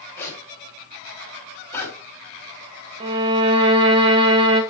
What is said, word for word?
(no speech)